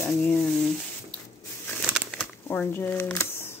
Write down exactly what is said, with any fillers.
onion, oranges,